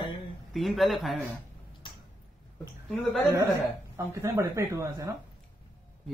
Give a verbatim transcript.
तीन पहले खाए हुए हैं, तुमने तो पहले खाया है। हम कितने बड़े पेट हुए हैं ना।